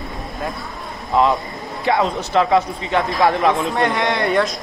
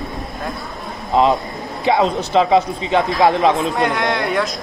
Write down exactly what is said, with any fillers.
क्या star cast उसकी क्या थी? काजल राघव ने है, यश